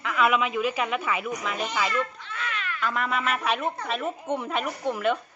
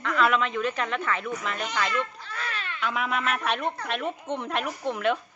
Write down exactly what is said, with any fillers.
เอาเรามาอยู่ด้วยกันแล้วถ่ายรูปมาเร็วถ่ายรูปเอามามามาถ่ายรูปถ่ายรูปกลุ่มถ่ายรูปกลุ่มเร็ว